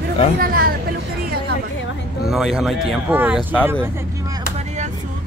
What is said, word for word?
Pero para ¿Ah? ir a la peluquería, no, no, hija, no hay tiempo, ah, ya es tarde. Para ir al sur.